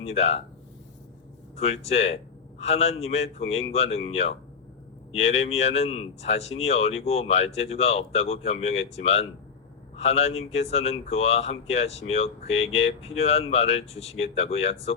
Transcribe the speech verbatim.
입니다. 둘째, 하나님의 동행과 능력. 예레미야는 자신이 어리고 말재주가 없다고 변명했지만 하나님께서는 그와 함께 하시며 그에게 필요한 말을 주시겠다고 약속했습니다.